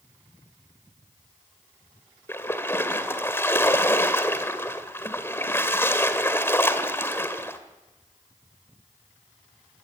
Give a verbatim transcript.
(no speech)